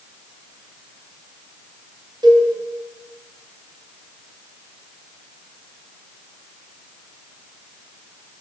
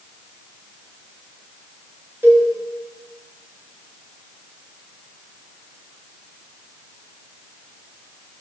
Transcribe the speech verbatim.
(no speech)